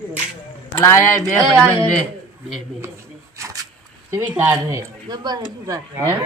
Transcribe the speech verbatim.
અલા આય બે ભાઈ બે બે બે કેવી તાર રે જબર હે શું તાર હે